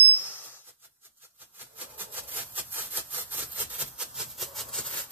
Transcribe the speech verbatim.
(no speech)